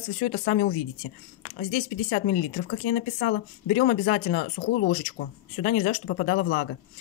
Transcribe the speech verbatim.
Все это сами увидите. Здесь пятьдесят миллилитров, как я и написала. Берем обязательно сухую ложечку. Сюда нельзя, чтобы попадала влага.